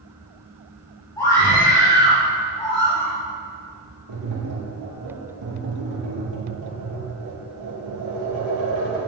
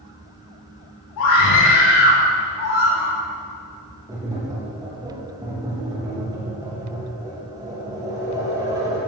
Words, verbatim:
(no speech)